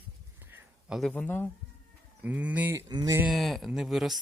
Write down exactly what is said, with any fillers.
Але вона не, не, не виростає.